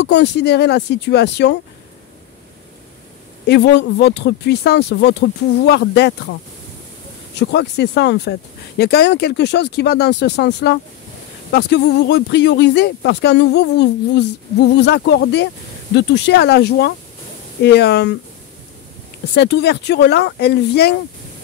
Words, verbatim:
considérez la situation et vo votre puissance, votre pouvoir d'être. Je crois que c'est ça en fait. Il y a quand même quelque chose qui va dans ce sens-là. Parce que vous vous repriorisez, parce qu'à nouveau vous vous, vous vous accordez de toucher à la joie. Et euh, cette ouverture-là, elle vient